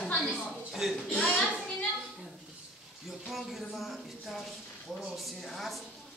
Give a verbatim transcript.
Yo pongo que más está por